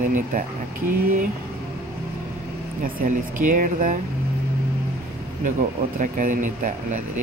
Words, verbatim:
Cadeneta aquí, hacia la izquierda, luego otra cadeneta a la derecha.